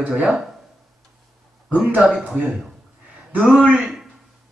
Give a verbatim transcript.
줘야 응답이 보여요. 늘